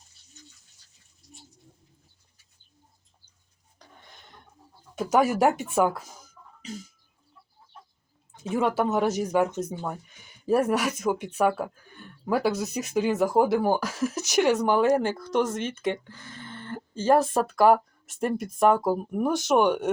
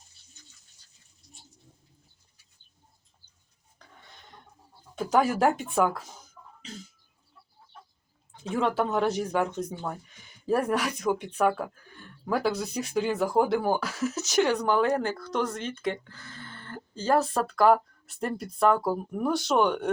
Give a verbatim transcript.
Питаю, де підсак? Юра там в гаражі зверху знімає. Я зняла цього підсака. Ми так з усіх сторін заходимо через малиник, хто звідки. Я з садка з тим підсаком. Ну що...